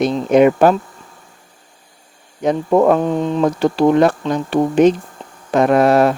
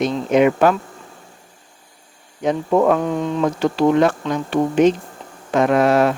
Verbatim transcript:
ating air pump. Yan po ang magtutulak ng tubig para